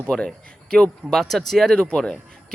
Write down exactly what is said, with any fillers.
উপরে, কেউ বাচ্চার চেয়ারের উপরে।